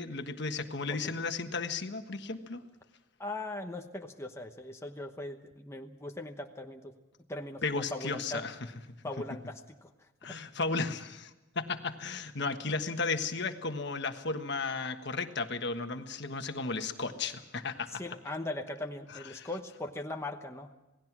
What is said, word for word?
lo que tú decías, como le dicen en la cinta adhesiva, por ejemplo. Ah, no es pegostiosa, eso, eso yo fue, me gusta inventar términos, términos pegostiosa. Fabulantástico. Fabulantástico. No, aquí la cinta adhesiva es como la forma correcta, pero normalmente se le conoce como el scotch. Sí, ándale, acá también, el scotch, porque es la marca, ¿no?